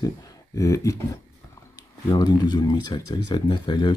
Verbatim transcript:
اثنان. يلا غادي ندوزو للمثال التالي. عندنا ثلاث